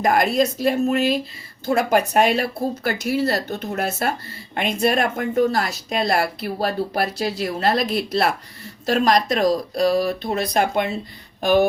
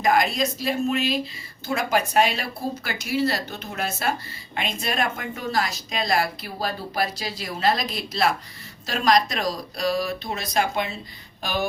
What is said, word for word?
डाळी असल्यामुळे थोडा पचायला खूप कठीण जातो थोडासा, आणि जर आपण तो नाश्त्याला किंवा दुपारच्या जेवणाला घेतला तर मात्र थोडंसं आपण